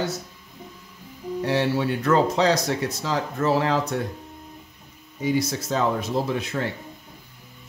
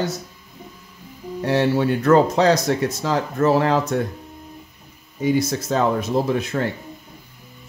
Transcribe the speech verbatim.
And when you drill plastic, it's not drilling out to eighty-six dollars, a little bit of shrink.